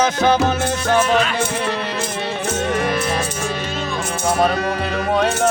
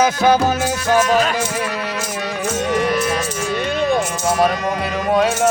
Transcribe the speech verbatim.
সামনে সামনে আমার মনের ময়লা